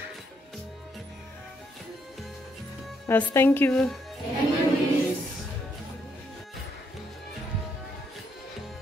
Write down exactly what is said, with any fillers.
Yes, thank you. Thank you.